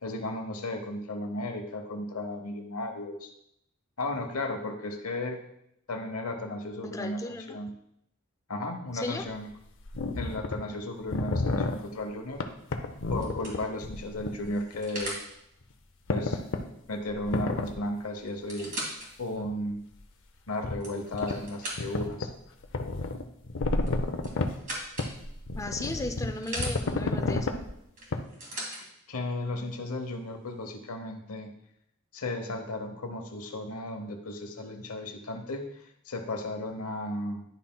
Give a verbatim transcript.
digamos, no sé, contra la América, contra Millonarios. Ah, bueno, claro, porque es que también el Atanasio sufrió una sanción. Ajá, una sanción. El Atanasio sufrió una sanción contra el Junior por culpa de los hinchas del Junior que pues metieron armas blancas y eso y hubo un, una revuelta en las tribunas. Ah, sí, esa historia no me la había contado más de eso. Que los hinchas del Junior pues básicamente se saltaron como su zona donde pues está la hinchada visitante, se pasaron a,